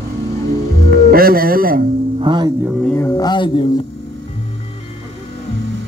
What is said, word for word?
Hola, hola. Ay, Dios mío. Ay, Dios mío.